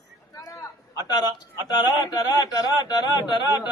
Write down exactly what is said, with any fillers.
अठारह अठारह अठारह अठारह अठारह अठारह